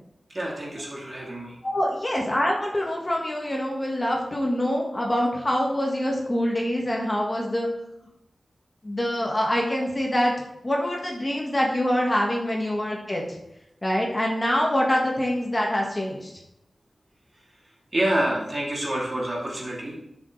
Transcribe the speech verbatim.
Yeah, thank you so much for having me. So, yes, I want to know from you, you know, we'll love to know about how was your school days and how was the the uh, I can say that what were the dreams that you were having when you were a kid, right? And now what are the things that has changed? Yeah, thank you so much for the opportunity.